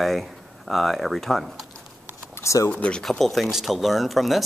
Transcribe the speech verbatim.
uh, every time. So there's a couple of things to learn from this.